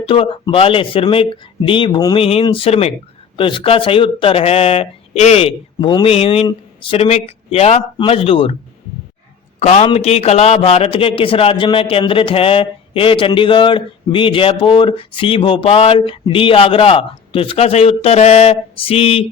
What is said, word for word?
बाले श्रमिक, डी भूमिहीन श्रमिक। तो इसका सही उत्तर है ए भूमिहीन श्रमिक या मजदूर। काम की कला भारत के किस राज्य में केंद्रित है? ए चंडीगढ़, बी जयपुर, सी भोपाल, डी आगरा। तो इसका सही उत्तर है सी